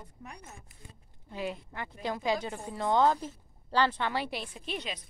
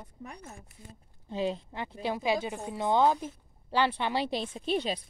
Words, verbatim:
Acho que mais não, filha. É, aqui tem um pé de urupinobe. Lá na sua mãe tem esse aqui, Jéssica?